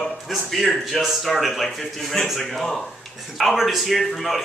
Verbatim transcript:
This beard just started like fifteen minutes ago. Oh. Albert is here to promote